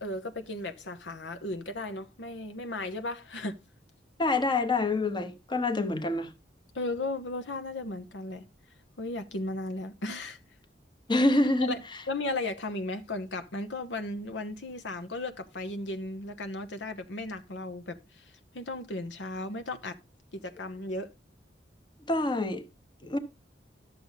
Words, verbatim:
เออก็ไปกินแบบสาขาอื่นก็ได้เนาะไม่ไม่มายใช่ปะ ได้ได้ได้ไม่เป็นไรก็น่าจะเหมือนกันนะ เออก็รสชาติน่าจะเหมือนกันแหละเฮ้ยอยากกินมานานแล้วอะไร แล้วมีอะไรอยากทำอีกไหมก่อนกลับนั้นก็วันวันที่สามก็เลือกกลับไฟเย็นๆแล้วกันเนาะจะได้แบบไม่หนักเราแบบไม่ต้องตื่นเช้าไม่ต้องอัดกิจกรรมเยอะได้